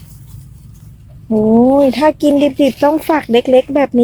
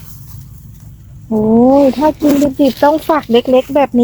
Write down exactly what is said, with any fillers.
โอ้ยถ้ากินดิบๆต้องฝักเล็กๆแบบนี้